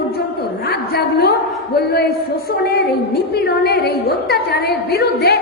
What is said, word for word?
পর্যন্ত রাত জাগলো, বললো এই শোষণের, এই নিপীড়নের, এই অত্যাচারের বিরুদ্ধে